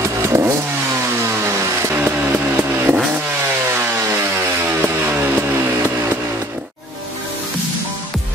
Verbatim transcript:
(no speech)